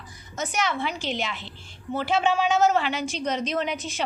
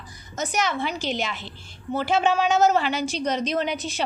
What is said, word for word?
असे आवाहन केले आहे. मोठ्या प्रमाणावर वाहनांची गर्दी होण्याची शक्यता